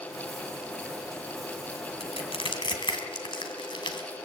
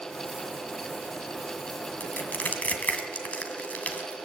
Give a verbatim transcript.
(no speech)